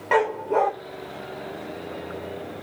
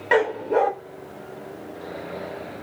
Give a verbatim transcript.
(no speech)